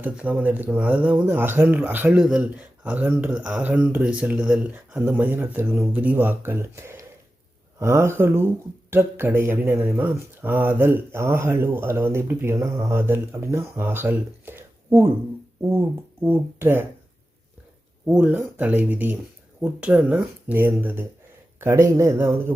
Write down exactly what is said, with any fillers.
அர்த்தத்தை தான் வந்து எடுத்துக்கணும். அதை தான் வந்து அகன்று அகழுதல் அகன்று அகன்று செல்லுதல் அந்த மாதிரி அர்த்தம் எடுக்கணும். விரிவாக்கல். ஆகலூற்றக்கடை அப்படின்னா என்ன தெரியுமா? ஆதல் ஆகலு அதில் வந்து எப்படி பிரிக்கணும்னா ஆதல் அப்படின்னா ஆகல். ஊழ் ஊழ் ஊற்ற ஊழ்னா தலைவிதி, உற்றன்னா நேர்ந்தது, கடைன்னா இதான் வந்து